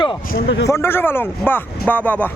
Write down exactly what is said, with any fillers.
পনেরোশো পালং, বাহ বাহ বাহ বাহ।